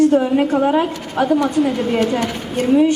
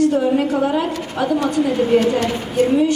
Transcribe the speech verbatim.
Siz de örnek alarak Adım Atın Edebiyatı yirmi üç